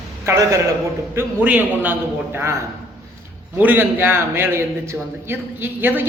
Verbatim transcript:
கடற்கரையில் போட்டுவிட்டு முருகன் கொண்டாந்து போட்டான், முருகன் தான் மேலே எழுந்திரிச்சு வந்து எது எதை